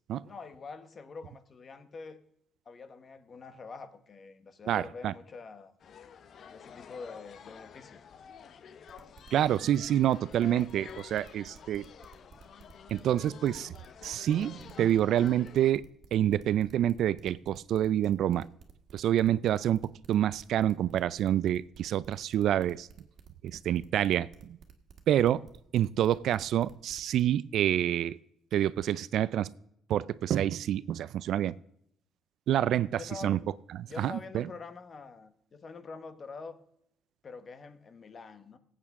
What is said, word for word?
¿no? No, igual seguro como estudiante había también algunas rebajas porque en la ciudad Claro, hay claro. mucha de ese tipo de, de beneficios. Claro, sí, sí, no, totalmente. O sea, este, entonces, pues sí, te digo, realmente, e independientemente de que el costo de vida en Roma, pues obviamente va a ser un poquito más caro en comparación de quizá otras ciudades este, en Italia, pero en todo caso, sí, eh, te digo, pues el sistema de transporte, pues ahí sí, o sea, funciona bien. Las Yo rentas sí son estaba, un poco caras. yo estaba Ajá, viendo un pero, programa, yo estaba viendo un programa de doctorado, pero que es en, en Milán, ¿no?